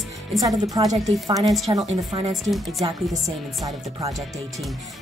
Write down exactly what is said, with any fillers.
Inside of the Project A finance channel, in the finance team, exactly the same inside of the Project A team.